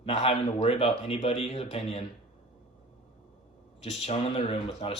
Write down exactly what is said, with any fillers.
not having to worry about anybody's opinion, just chilling in the room with not a